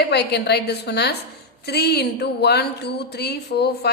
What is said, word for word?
I can write this one as three into one, two, three, four, five.